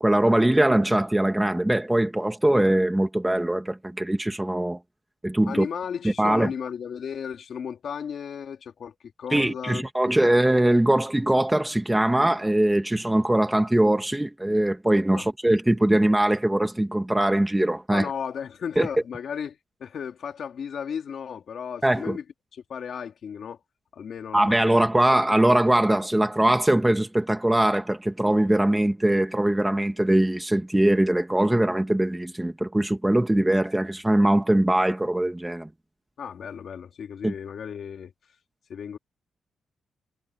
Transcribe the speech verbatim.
quella roba lì li ha lanciati alla grande. Beh, poi il posto è molto bello, eh, perché anche lì ci sono, è tutto Animali, ci sono naturale. animali da vedere, ci sono montagne, c'è qualche Sì, ci cosa. sono- c'è il Gorski Kotar si chiama, e ci sono ancora tanti orsi, e poi non so Ah. se è il tipo di animale che vorresti incontrare in giro. Ma Ecco. no, dai, no, magari eh, faccia vis-à-vis, no, però siccome Ecco. mi piace fare hiking, no? Almeno Ah beh, la... allora qua, allora guarda, se la Croazia è un paese spettacolare perché trovi veramente, trovi veramente dei sentieri, delle cose veramente bellissime, per cui su quello ti diverti, anche se fai mountain bike o roba del genere. Ah, bello, bello, sì, così Sì. magari se vengo